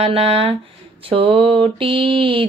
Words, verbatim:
छोटी